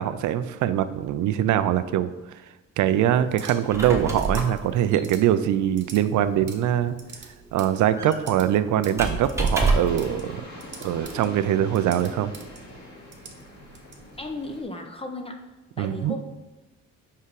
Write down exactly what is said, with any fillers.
họ sẽ phải mặc như thế nào, hoặc là kiểu cái ờ, cái khăn quấn đầu của họ ấy là có thể hiện cái điều gì liên quan đến ờ, ờ, giai cấp hoặc là liên quan đến đẳng cấp của họ ở ở trong cái thế giới Hồi giáo đấy không? Em nghĩ là không anh ạ. Ừ. Tại vì hôm